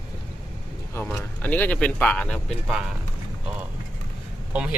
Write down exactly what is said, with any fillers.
เข้ามาอันนี้ก็จะเป็นป่านะครับเป็นป่าอ๋อผมเห็น